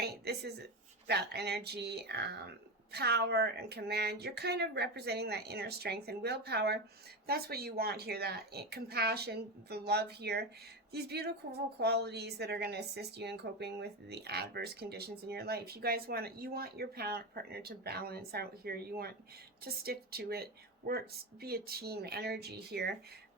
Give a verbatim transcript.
right? This is that energy, um, power and command. You're kind of representing that inner strength and willpower. That's what you want here, that compassion, the love here. These beautiful qualities that are going to assist you in coping with the adverse conditions in your life. You guys want you want your partner to balance out here. You want to stick to it. Work, be a team energy here.